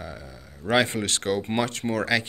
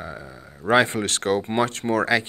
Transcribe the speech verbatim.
uh, rifle scope much more accurate.